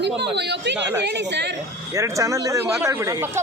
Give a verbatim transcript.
ನಿಮ್ಮ ಒಪಿನಿಯನ್ ಹೇಳಿ ಸರ್. ಎರಡು ಚಾನಲ್ ಇದೆ, ಮಾತಾಡ್ಬಿಡಿ.